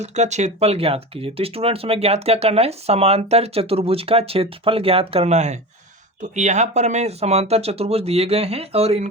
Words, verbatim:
का क्षेत्रफल ज्ञात कीजिए। तो स्टूडेंट्स हमें ज्ञात क्या करना है, समांतर चतुर्भुज का क्षेत्रफल ज्ञात करना है। तो यहाँ पर हमें समांतर चतुर्भुज दिए गए हैं और इन